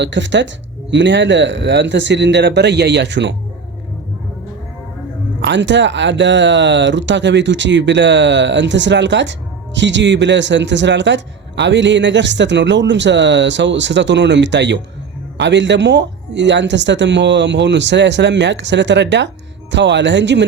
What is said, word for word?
ክፍተት ምን ያህል አንተ ሲል እንደነበረ እያያችሁ ነው። አንተ ለሩታ ከቤት ውጪ ብለ እንት ስላልካት ሂጂ ብለ እንት ስላልካት አቤል ይሄ ነገር ስተት ነው፣ ለሁሉም ሰው ስተት ሆኖ ነው የሚታየው። አቤል ደግሞ አንተ ስተት መሆኑን ስለሚያቅ ስለተረዳ ተዋለህ እንጂ